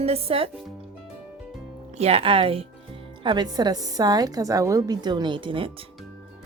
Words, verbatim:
in this set. Yeah, I have it set aside because I will be donating it.